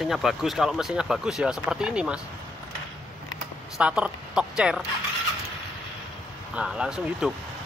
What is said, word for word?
Mesinnya bagus, kalau mesinnya bagus ya seperti ini mas, starter torque chair, nah langsung hidup.